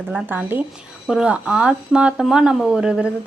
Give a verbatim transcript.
இதெல்லாம் தாண்டி ஒரு ஆத்மார்த்தமாக நம்ம ஒரு விரதத்தை